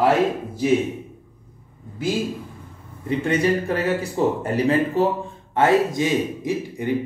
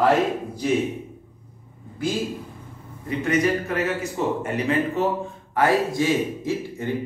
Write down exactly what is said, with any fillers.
आई जे, B represent करेगा किसको, element को, आई जे इट